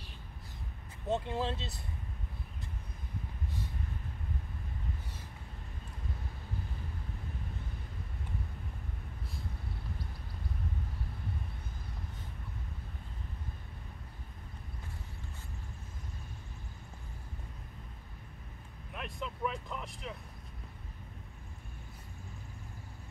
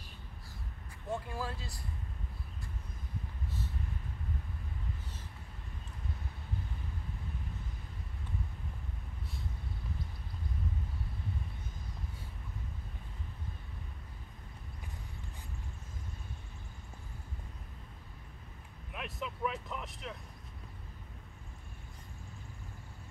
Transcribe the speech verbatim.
walking lunges. Nice upright posture.